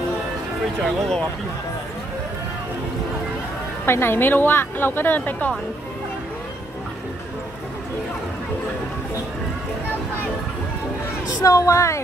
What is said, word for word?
飛象嗰個話邊ไปไหนไม่รู้อะเราก็เดินไปก่อนSnow White